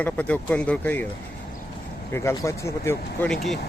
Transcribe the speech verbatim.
ప్రతి ఒక్కరిని దొరికాయి కదా. ఇక్కడ కలపచ్చిన ప్రతి ఒక్కడికి